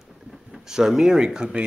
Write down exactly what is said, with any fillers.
So Mary could be